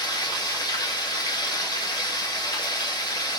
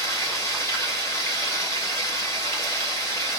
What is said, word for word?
(no speech)